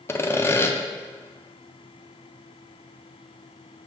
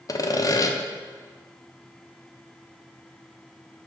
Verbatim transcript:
(no speech)